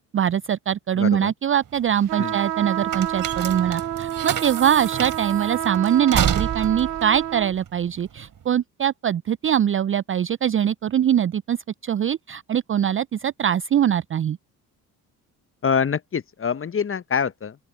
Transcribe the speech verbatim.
भारत सरकारकडून म्हणा बरोबर. किंवा आपल्या ग्रामपंचायत, नगरपंचायतकडून म्हणा. मग तेव्हा अशा टाईमाला सामान्य नागरिकांनी काय करायला पाहिजे? कोणत्या पद्धती अंमलवल्या पाहिजे का जेणेकरून ही नदी पण स्वच्छ होईल आणि कोणाला तिचा त्रासही होणार नाही? अ, नक्कीच. अ, म्हणजे ना काय होतं